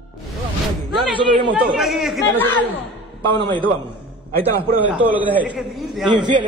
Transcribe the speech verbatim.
Ya nosotros vimos todo. Vámonos, Mayito, vámonos. Ahí están las pruebas de todo lo que te has hecho. Infiel.